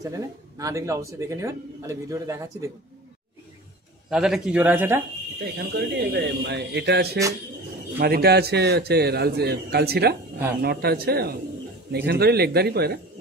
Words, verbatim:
চ্যানেলে না দেখলে অবশ্যই দেখে নেবেন। তাহলে ভিডিওটা দেখাচ্ছি, দেখুন। দাদা এটা কি জোড়া আছে? এটা এটা এখানকার এটা আছে মাদিটা আছে হচ্ছে কালচিরা, আর নটটা আছে এখানকারই লেগদারি পায়রা।